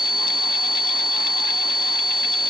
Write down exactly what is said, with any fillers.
(no speech)